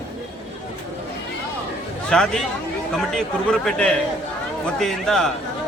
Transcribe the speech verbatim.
ಶಾದಿ committee Kurubarapete ವತಿಯಿಂದ